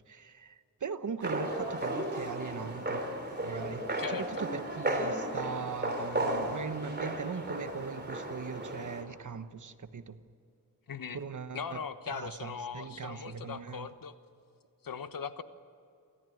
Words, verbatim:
Però comunque non è affatto per niente alienante, magari. Soprattutto per chi sta magari in un ambiente non come quello in cui sto io, cioè il campus, capito? Pure Mhm. una No, no, chiaro, casa, stai sono, in sono casa, molto capito? Non è- d'accordo. Sono molto d'accordo.